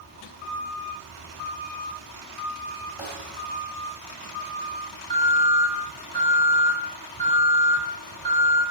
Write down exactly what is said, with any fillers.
(no speech)